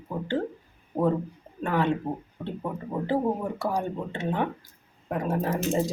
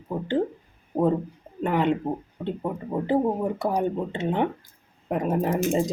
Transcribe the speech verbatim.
போட்டு ஒரு நாலு பூ இப்படி போட்டு போட்டு ஒவ்வொரு கால் போட்டுடலாம் பாருங்கள். நான் இந்த